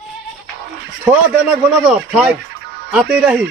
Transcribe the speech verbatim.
থ দেনা গোনা খাই আতেই রাহি